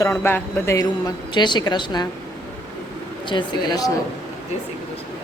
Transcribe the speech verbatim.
ત્રણ બા બધા રૂમમાં. જય શ્રી કૃષ્ણ. જય શ્રી કૃષ્ણ. જય શ્રી કૃષ્ણ.